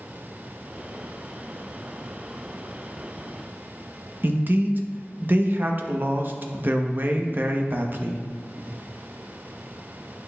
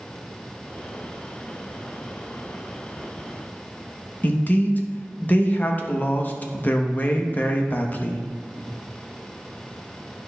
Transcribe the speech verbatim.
Indeed, they had lost their way very badly.